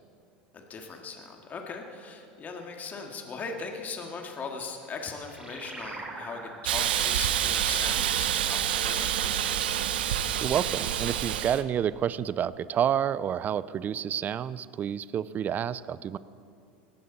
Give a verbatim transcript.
A different sound. Okay. Yeah, that makes sense. Well, hey, thank you so much for all this excellent information on how I could talk to different sounds. You're welcome. And if you've got any other questions about guitar or how it produces sounds, please feel free to ask. I'll do my